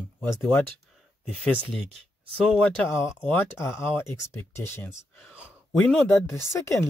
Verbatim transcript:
was the what? The first leg. So what are our, what are our expectations? We know that the second